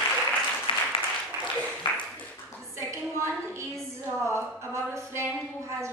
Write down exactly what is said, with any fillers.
The second one is uh, about a friend who has